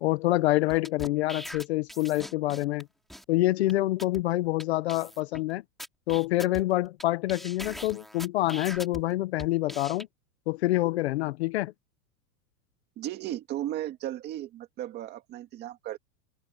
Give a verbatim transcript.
और थोड़ा guide wide करेंगे यार अच्छे से स्कूल लाइफ के बारे में। तो ये चीज़ें उनको भी भाई बहुत ज़्यादा पसंद है। तो फेयरवेल पार्टी रखेंगे ना, तो तुमको आना है जरूर भाई, मैं पहले ही बता रहा हूँ, तो फ्री होके रहना, ठीक है। जी जी, तो मैं जल्दी मतलब अपना इंतजाम कर